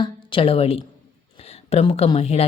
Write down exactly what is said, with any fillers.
ಚಳವಳಿ. ಪ್ರಮುಖ ಮಹಿಳಾ